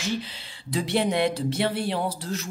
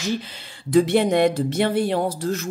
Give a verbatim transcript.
de bien-être, de bienveillance, de joie.